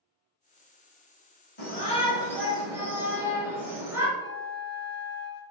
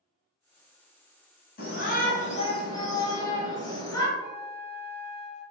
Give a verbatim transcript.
(no speech)